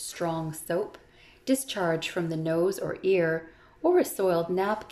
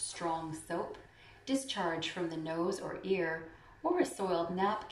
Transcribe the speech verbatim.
strong soap, discharge from the nose or ear, or a soiled napkin.